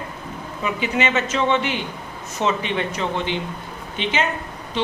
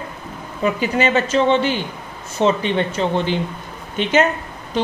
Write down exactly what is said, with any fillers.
और कितने बच्चों को दी, चालीस बच्चों को दी। ठीक है।